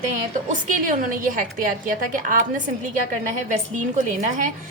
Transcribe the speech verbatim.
हैं, तो उसके लिए उन्होंने ये हैक तैयार किया था कि आपने सिंपली क्या करना है, वैसलीन को लेना है,